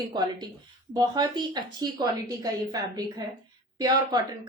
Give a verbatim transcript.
quality, बहुत ही अच्छी quality का ये फैब्रिक है, प्योर कॉटन